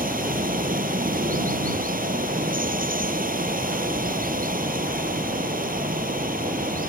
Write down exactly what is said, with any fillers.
(no speech)